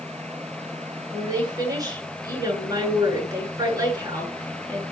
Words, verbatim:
When they finish eat 'em, my word, they fight like hell. And